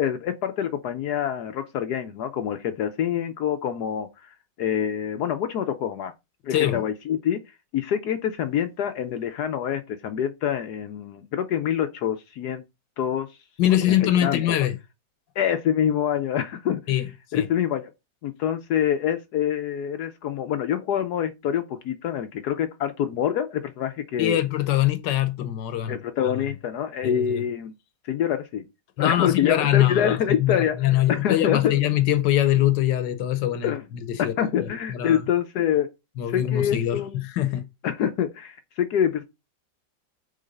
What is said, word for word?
es, es parte de la compañía Rockstar Games, ¿no? Como el G T A cinco, como, eh, bueno, muchos otros juegos más. El G T A Sí, Vice City. Y sé que este se ambienta en el lejano oeste, se ambienta en, creo que en mil ochocientos ochenta y tanto. mil ochocientos noventa y nueve. Ese mismo año. Sí, Ese sí. mismo año. Entonces, es, eh, eres como, bueno, yo juego el modo historia un poquito en el que creo que Arthur Morgan, el personaje Y que, el protagonista es Arthur el Morgan. Ah, protagonista, ¿no? sí, sí. Eh, sin llorar, sí. No, no, Porque ya va a señora, no, terminar la sí, ya, historia. ya no, yo, yo ya pasé ya mi tiempo ya de luto ya de todo eso con el, el dieciocho. Ya, ahora Entonces, me volví sé como un que es seguidor. un, sé que